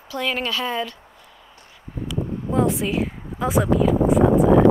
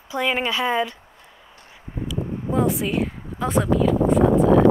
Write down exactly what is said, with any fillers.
planning ahead. We'll see. Also, beautiful sunset.